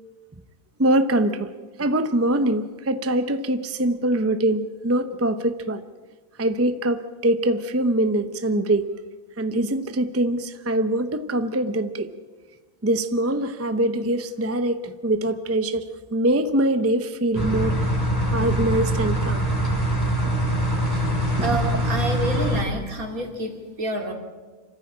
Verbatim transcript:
More control. About morning, I try to keep simple routine, not perfect one. I wake up, take a few minutes and breathe and listen three things I want to complete that day. This small habit gives direct without pressure and make my day feel more organized and calm. Uh, I really like how you keep your